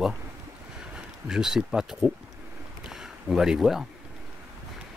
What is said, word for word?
pas. Je sais pas trop. On va aller voir.